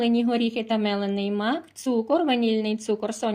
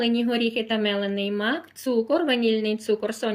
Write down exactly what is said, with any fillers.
горіхи та мелений мак, цукор, ванільний цукор,